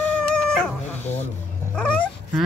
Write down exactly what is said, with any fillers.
ball